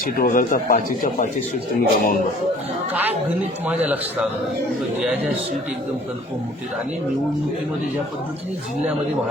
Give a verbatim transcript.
Seat वगळता पाचीच्या पाचही seat तुम्ही गमावून बसला. काय गणित माझ्या लक्षात आलं ज्या ज्या सीट एकदम कन्फर्म होतील आणि निवडणुकीमध्ये ज्या पद्धतीने जिल्ह्यामध्ये